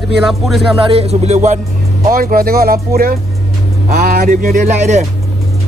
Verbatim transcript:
Dia punya lampu dia sangat menarik. So bila one on, korang tengok lampu dia. Ah, dia punya daylight dia.